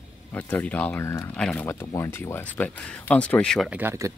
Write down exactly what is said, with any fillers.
or thirty dollars. I don't know what the warranty was, but long story short, I got a good